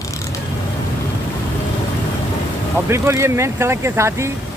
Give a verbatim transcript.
और बिल्कुल ये मेन सड़क के साथ ही